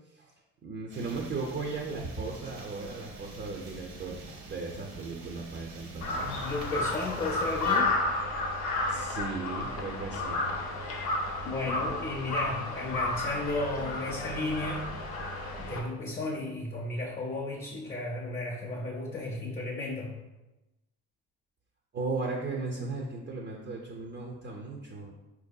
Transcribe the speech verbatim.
Si no me equivoco, ella es la esposa o era la esposa del director de esas películas para ese entonces. ¿Jefferson puede ser alguno? Sí, creo que sí. Bueno, y mira, enganchando en esa línea de Luc Besson y, y con Mila Jovovich, que una de las que más me gusta es El Quinto Elemento. Oh, ahora que mencionas El Quinto Elemento, de hecho a mí me gusta mucho.